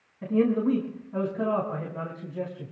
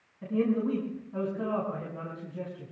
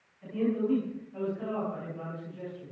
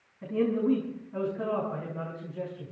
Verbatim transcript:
At the end of the week, those cut off. I have not a suggestion.